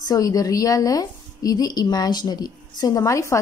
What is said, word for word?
So இது reel, இது imaginary. So இந்த மாதிரி